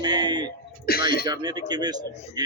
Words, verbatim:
ਕਿਵੇਂ ਪੜ੍ਹਾਈ ਕਰਨੀ ਤੇ ਕਿਵੇਂ